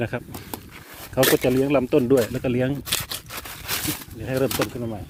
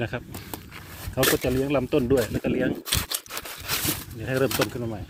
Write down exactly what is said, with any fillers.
นะครับเขาก็จะเลี้ยงลำต้นด้วยแล้วก็เลี้ยงเดี๋ยวให้เริ่มต้นขึ้นมาใหม่